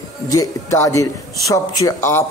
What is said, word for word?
যে তাদের সবচেয়ে আপ